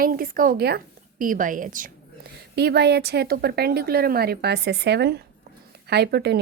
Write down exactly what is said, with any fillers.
Sign किसका हो गया, P by H. P by H है तो परपेंडिकुलर हमारे पास है सेवन, हाइपोटेन्यूज